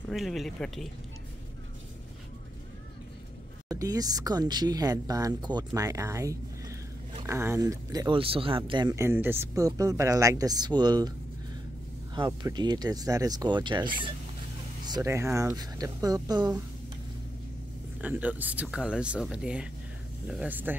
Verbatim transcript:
Really, really pretty. This country headband caught my eye, and they also have them in this purple, but I like the swirl, how pretty it is. That is gorgeous. So they have the purple and those two colors over there. The rest they